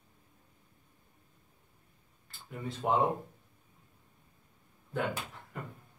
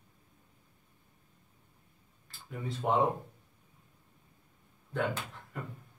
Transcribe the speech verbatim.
Let me swallow. Done.